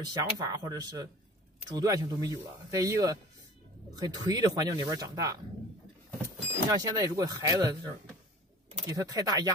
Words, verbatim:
想法或者是主动性都没有了，在一个很颓的环境里边长大。你像现在，如果孩子就是给他太大压